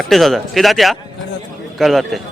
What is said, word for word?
अठ्ठेचाळीस हजार. ते जाते हा कर जाते